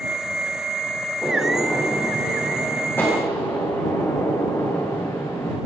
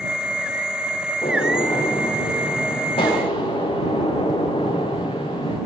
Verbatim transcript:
(no speech)